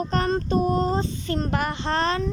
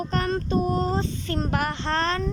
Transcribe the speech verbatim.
Welcome to simbahan